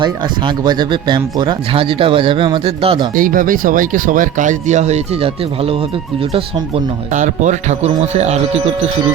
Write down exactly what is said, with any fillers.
ভাই আর শাঁখ বাজাবে প্যাম্পোরা, ঝাঁঝটা বাজাবে আমাদের দাদা। এইভাবেই সবাইকে সবার কাজ দেওয়া হয়েছে যাতে ভালোভাবে পুজোটা সম্পন্ন হয়। তারপর ঠাকুর মশাই আরতি করতে শুরু